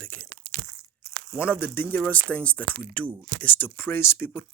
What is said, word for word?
again. One of the dangerous things that we do is to praise people